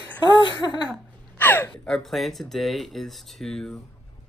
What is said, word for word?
Our plan today is to